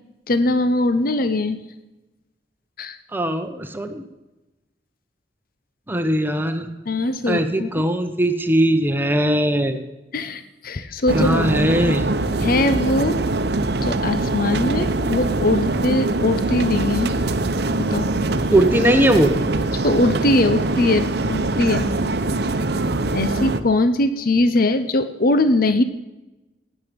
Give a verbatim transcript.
चंदा मामा उड़ने लगे हैं। सॉरी। अरे यार, हाँ ऐसी सोचो। कौन सी चीज है? सोचो कहाँ सोचो। है? है वो जो आसमान में वो उड़ते उड़ती नहीं है। बताओ। उड़ती नहीं है वो? वो उड़ती है उड़ती है उड़ती है। ऐसी कौन सी चीज है जो उड़ नहीं